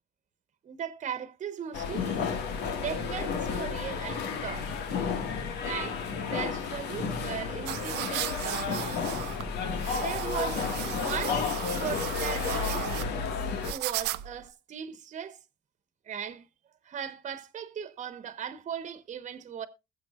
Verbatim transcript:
The characters mostly their health, career, and love. And their stories were incredibly compelling. There was one protagonist who was a seamstress, and her perspective on the unfolding events was